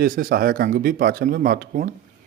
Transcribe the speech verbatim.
जैसे सहायक अंग भी पाचन में महत्वपूर्ण